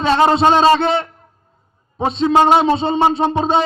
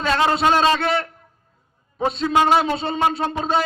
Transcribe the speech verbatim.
এগারো সালের আগে পশ্চিমবাংলায় মুসলমান সম্প্রদায়